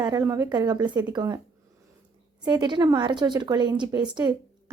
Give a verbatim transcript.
தாராளமாகவே கருவேப்பிலை சேர்த்திக்கோங்க. சேர்த்துட்டு நம்ம அரைச்சி வச்சுருக்கோம்ல இஞ்சி பேஸ்ட்டு